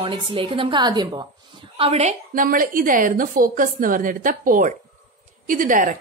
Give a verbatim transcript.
ഇലക്ട്രോണിക്സിലേക്ക് നമുക്ക് ആദ്യം പോവാം. അവിടെ നമ്മൾ ഇതായിരുന്നു ഫോക്കസ് എന്ന് പറഞ്ഞെടുത്ത പോൾ, ഇത് ഡയറക്ടർ.